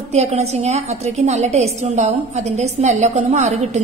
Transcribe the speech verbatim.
വൃത്തിയാക്കണ വെച്ചാൽ അത്രയ്ക്ക് നല്ല ടേസ്റ്റ് ഉണ്ടാവും. അതിന്റെ സ്മെല്ലൊക്കെ ഒന്ന് മാറി കിട്ടും.